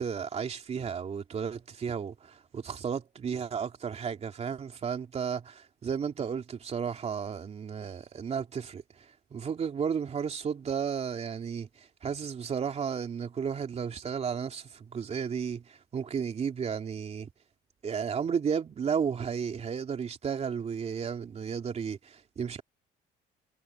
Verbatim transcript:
عايش فيها او اتولدت فيها و... واختلطت بيها اكتر حاجة، فاهم؟ فانت زي ما انت قلت بصراحة ان انها بتفرق. بفكك برضو من حوار الصوت ده، يعني حاسس بصراحة ان كل واحد لو اشتغل على نفسه في الجزئية دي ممكن يجيب يعني. يعني عمرو دياب لو هي... هيقدر يشتغل ويعمل انه يقدر ي... يمشي